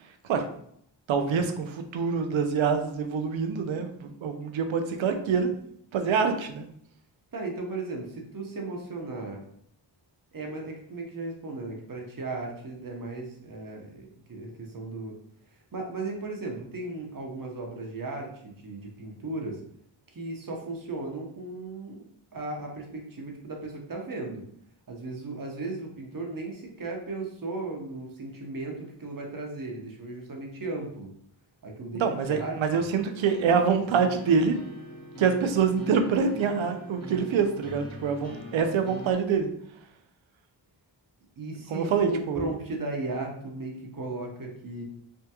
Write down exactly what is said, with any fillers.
Claro, talvez com o futuro das I As evoluindo, né? Algum dia pode ser que ela queira fazer arte, né? Tá, então, por exemplo, se tu se emocionar. É, mas é que tu meio que já respondeu, né? Que para ti a arte é mais é, que- a questão do. Mas, mas aí, por exemplo, tem algumas obras de arte, de, de pinturas, que só funcionam com a, a perspectiva tipo, da pessoa que está vendo. Às vezes, o- às vezes o pintor nem sequer pensou no sentimento que aquilo vai trazer, ele deixou justamente amplo. Aquilo deixa Então, mas, de é, mas arte. eu sinto que é a vontade dele que as pessoas interpretem a- a- o que ele fez, tá ligado? Tipo, é a von- essa é a vontade dele. E Como eu se falei, no tipo, prompt da I A tu meio que coloca que